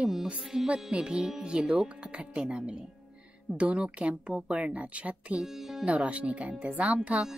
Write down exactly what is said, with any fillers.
मुसीबत में भी ये लोग इकट्ठे ना मिले। दोनों कैंपों पर न छत थी, न रोशनी का इंतजाम था,